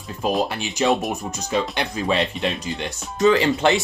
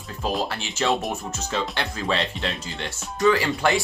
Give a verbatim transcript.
before, and your gel balls will just go everywhere if you don't do this. Screw it in place